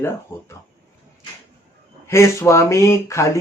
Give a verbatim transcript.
होतं. हे स्वामी खाली